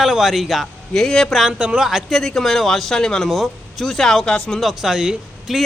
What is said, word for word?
వారీగా ఏ ఏ ప్రాంతంలో అత్యధికమైన వర్షాన్ని మనము చూసే అవకాశం ఉందో ఒకసారి